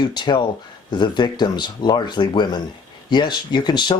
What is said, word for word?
you tell the victims, largely women, yes, you can still